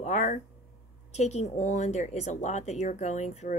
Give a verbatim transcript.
are taking on, there is a lot that you're going through.